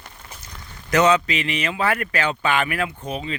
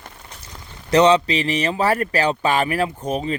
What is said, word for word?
แต่ว่าปีนี้ยังบ่ทันได้ไปเอาปลาแม่น้ำโขงอยู่